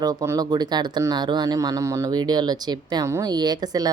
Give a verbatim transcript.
రూపంలో గుడి కడుతున్నారు అని మనం మొన్న వీడియోలో చెప్పాము. ఈ ఏకశిల